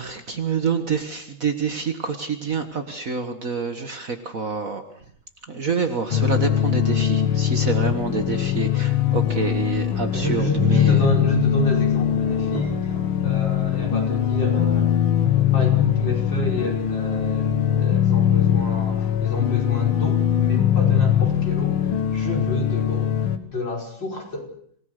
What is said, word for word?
Qui me donne des, f- des défis quotidiens absurdes, je ferai quoi? Je vais voir, cela dépend des défis. Si c'est vraiment des défis, ok, Je, absurdes, je- je te mais donne, je te donne des exemples de défis. Euh, et elle va te dire, euh, par exemple, les feuilles, elles, euh, elles ont besoin, elles ont besoin d'eau, mais pas de n'importe quelle eau. Je veux de l'eau, de la source